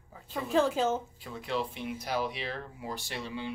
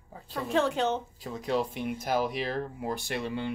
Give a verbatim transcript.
From Kill la Kill. Kill la Kill, Fiend Tal here, more Sailor Moon